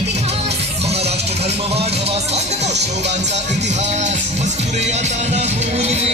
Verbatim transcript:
महाराष्ट्र धर्मवाढवा सांगतो शोभांचा इतिहास मजकुरे आता ना भूलले